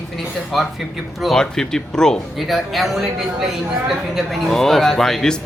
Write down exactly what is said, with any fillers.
ইনফিনিক্সের hot fifty pro hot fifty pro যেটা AMOLED display in display fingerprint use করা আছে ভাই